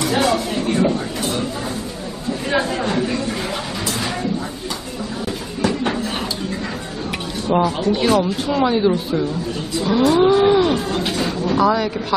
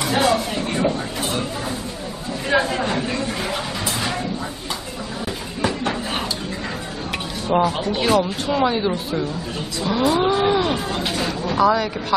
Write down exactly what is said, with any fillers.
와, 고기가 엄청 많이 들었어요. 아, 이렇게 바